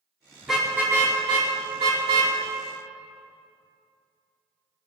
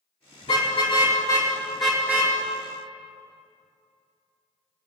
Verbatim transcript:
(no speech)